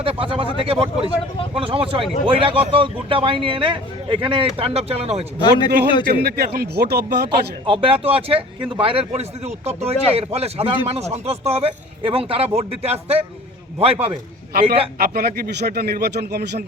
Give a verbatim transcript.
পাশাপাশি থেকে ভোট করেছি, কোনো সমস্যা হয়নি। বহিরাগত গুড্ডা বাহিনী এনে এখানে তাণ্ডব চালানো হয়েছে। এখন ভোট অব্যাহত আছে অব্যাহত আছে কিন্তু বাইরের পরিস্থিতি উত্তপ্ত হয়েছে, এর ফলে সাধারণ মানুষ সন্ত্রস্ত হবে এবং তারা ভোট দিতে আসতে ভয় পাবে। আপনারা কি বিষয়টা নির্বাচন কমিশন